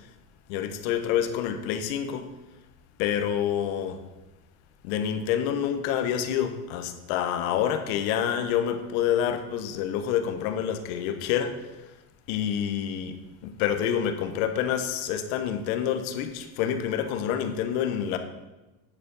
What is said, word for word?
Y ahorita estoy otra vez con el Play cinco, pero de Nintendo nunca había sido. Hasta ahora que ya yo me pude dar pues, el lujo de comprarme las que yo quiera. Y... pero te digo, me compré apenas esta Nintendo Switch. Fue mi primera consola Nintendo en la